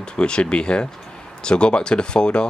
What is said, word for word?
which should be here. So go back to the folder,